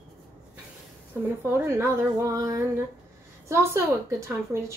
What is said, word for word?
So I'm going to fold another one. It's also a good time for me to